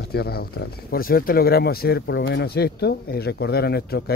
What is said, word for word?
las tierras australes. Por suerte logramos hacer por lo menos esto, eh, recordar a nuestros